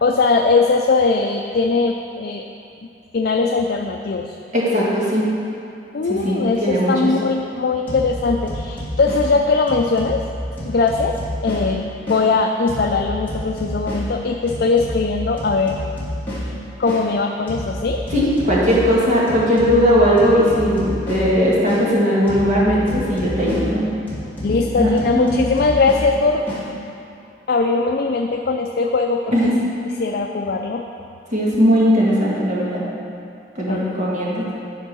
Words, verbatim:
O sea, es eso de, tiene eh, finales alternativos. Exacto, sí. Sí, Mm, sí, eso tiene está muchos. muy, muy interesante. Entonces, ya que lo mencionas, gracias, eh, voy a instalarlo en este preciso momento y te estoy escribiendo a ver cómo me va con eso, ¿sí? Sí, cualquier cosa, cualquier duda o algo, y si eh, estás en algún lugar, me dices y yo te ayudo. Listo, Gina, muchísimas gracias por abrirme mi mente con este juego porque sí quisiera jugarlo. Sí, es muy interesante, la verdad. Te lo recomiendo.